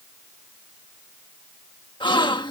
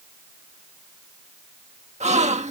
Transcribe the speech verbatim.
(no speech)